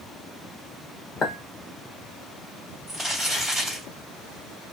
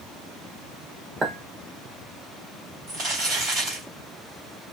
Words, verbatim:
(no speech)